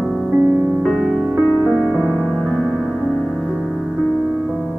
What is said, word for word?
(no speech)